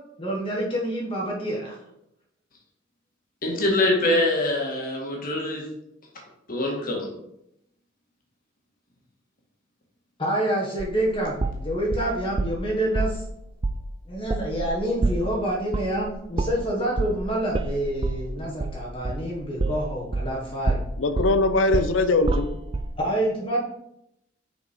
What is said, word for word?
Don nyalikan yin baba dia. Inchile pe motorist welcome. Haya shekeka. Je wake up yam you made us. Nasa yanin fi hoba ni ya musaifa zatu mala e nasa kabanin bi goho kala fari. Ma coronavirus raja ultu. Ai tibat